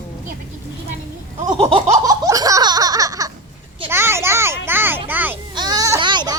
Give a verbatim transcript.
เก็บไปกินที่บ้านนี้ได้ได้ได้ได้ได้ได้